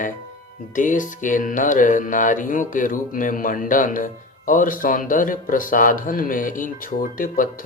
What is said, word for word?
देश के नर नारियों के रूप में मंडन और सौंदर्य प्रसाधन में इन छोटे पत्थर